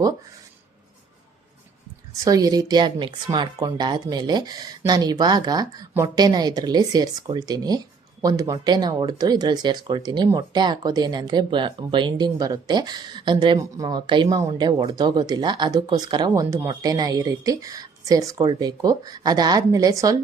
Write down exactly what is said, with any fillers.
So ಈ ರೀತಿಯಾಗಿ mix ಮಾಡ್ಕೊಂಡಾದ್ಮೇಲೆ ನಾನು ಇವಾಗ ಮೊಟ್ಟೆನ ಇದರಲ್ಲಿ ಸೇರಿಸ್ಕೊಳ್ತೀನಿ. ಒಂದು ಮೊಟ್ಟೆನ ಒಡೆದು ಇದರಲ್ಲಿ ಸೇರಿಸ್ಕೊಳ್ತೀನಿ. ಮೊಟ್ಟೆ ಹಾಕೋದೇನೆಂದರೆ ಬೈಂಡಿಂಗ್ ಬರುತ್ತೆ, ಅಂದರೆ ಕೈಮಾ ಉಂಡೆ ಒಡೆದೋಗೋದಿಲ್ಲ. ಅದಕ್ಕೋಸ್ಕರ ಒಂದು ಮೊಟ್ಟೆನ ಈ ರೀತಿ ಸೇರಿಸ್ಕೊಳ್ಬೇಕು. ಅದಾದಮೇಲೆ ಸ್ವಲ್ಪ